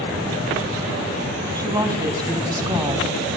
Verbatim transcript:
She wanted it to be described.